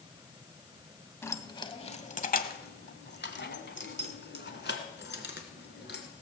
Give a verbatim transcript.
(no speech)